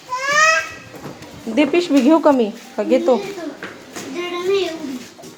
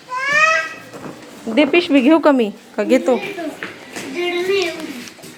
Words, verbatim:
दे पिशवी घेऊ का मी का घेतो